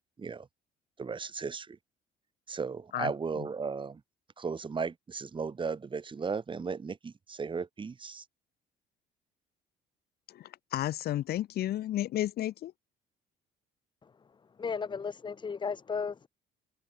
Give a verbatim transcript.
you know, the rest is history. So right. I will um, close the mic. This is Mo Dub, the Bet You Love, and let Nikki say her piece. Awesome. Thank you, Miss Nikki. Man, I've been listening to you guys both.